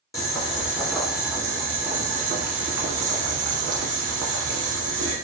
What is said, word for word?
(no speech)